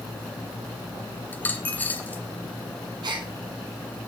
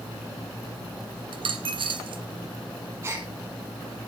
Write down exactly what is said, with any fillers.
(no speech)